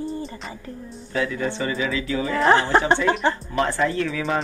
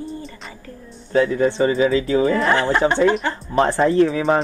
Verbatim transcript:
Dah tak ada. Dah ada dah suara dan radio eh. Ha, macam saya, mak saya memang